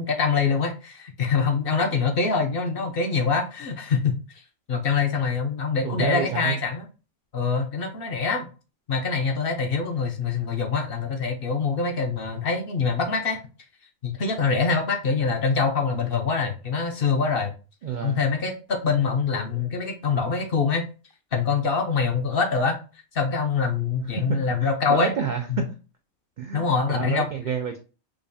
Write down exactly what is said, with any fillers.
Cả trăm ly luôn á, trong đó chừng nửa ký thôi, nó nó ký nhiều quá. một trăm ly xong rồi ông, ông để cũng để ra cái khay sẵn. Ừ, cái nó nó rẻ lắm. Mà cái này nha, tôi thấy thị hiếu của người người người dùng á là người ta sẽ kiểu mua cái máy kìm mà thấy cái gì mà bắt mắt á. Thứ nhất là rẻ hay bắt mắt, kiểu như là trân châu không là bình thường quá rồi, kiểu nó xưa quá rồi. Ừ. Ông thêm mấy cái topping mà ông làm cái mấy cái ông đổ mấy cái khuôn á thành con chó, con mèo, con ếch rồi á, xong cái ông làm chuyện làm rau câu ấy. Đúng rồi, ông làm rau